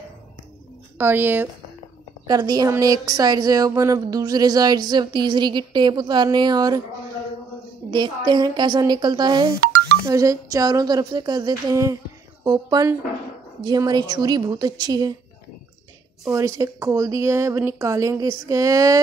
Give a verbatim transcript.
और ये कर दिए हमने एक साइड से ओपन। अब दूसरे साइड से तीसरी की टेप उतारने और देखते हैं कैसा निकलता है। और इसे चारों तरफ से कर देते हैं ओपन। ये हमारी छुरी बहुत अच्छी है और इसे खोल दिया है। अब निकालेंगे इसके